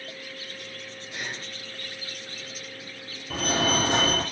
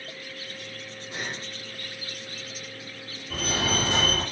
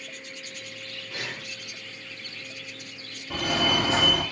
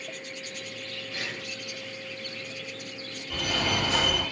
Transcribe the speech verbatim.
(no speech)